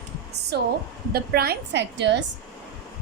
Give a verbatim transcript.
So the prime factors